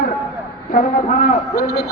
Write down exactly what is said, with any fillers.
থানা